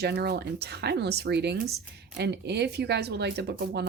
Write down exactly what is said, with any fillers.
general and timeless readings. And if you guys would like to book a one